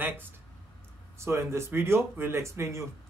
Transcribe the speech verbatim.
Next, so in this video we'll explain you